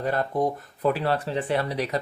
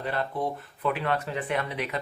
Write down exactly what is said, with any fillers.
अगर आपको fourteen marks में जैसे हमने देखा